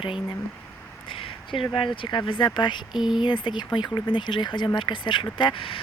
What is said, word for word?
spraynym. Myślę, że bardzo ciekawy zapach i jeden z takich moich ulubionych, jeżeli chodzi o markę Serge Lutens.